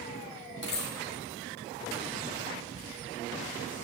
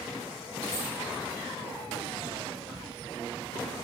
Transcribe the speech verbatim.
(no speech)